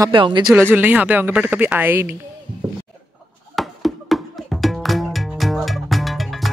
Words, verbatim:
यहाँ पे होंगे, झूला झूलने यहाँ पे होंगे, बट कभी आए ही नहीं।